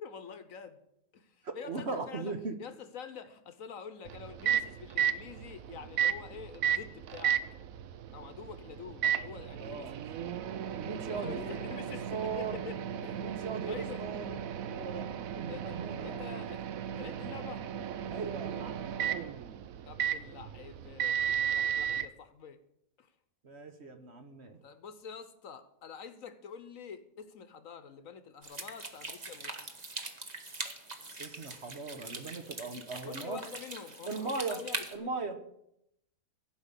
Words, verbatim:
والله بجد. يا تصدق فعلا يا اسطى استنى، اصل انا هقول لك انا والنيمسيس بالانجليزي يعني اللي هو ايه الضد بتاعك او عدوك اللدود هو يعني النيمسيس. ماشي يا ابن عمي. طيب بص يا اسطى انا عايزك تقول لي اسم الحضاره اللي بنت الاهرامات في امريكا الوسطى. اسم الحضاره اللي بنت الاهرامات؟ واحده منهم المايا. المايا